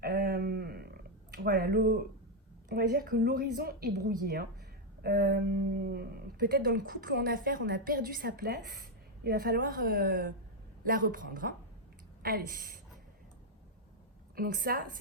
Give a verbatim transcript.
Euh, voilà, on va dire que l'horizon est brouillé. Hein. Euh, peut-être dans le couple ou en affaires, on a perdu sa place. Il va falloir euh, la reprendre. Hein. Allez. Donc ça, c'est